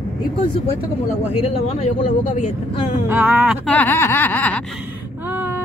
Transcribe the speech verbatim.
Y por supuesto, como la Guajira en La Habana, yo con la boca abierta. Ah.